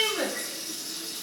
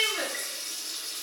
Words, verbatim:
(no speech)